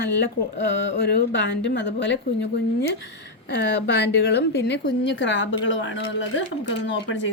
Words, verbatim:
നല്ല ഒരു ബാൻഡും അതുപോലെ കുഞ്ഞു കുഞ്ഞ് ബാൻഡുകളും പിന്നെ കുഞ്ഞു ക്രാബുകളുമാണ് ഉള്ളത്. നമുക്കൊന്ന് ഓപ്പൺ ചെയ്ത്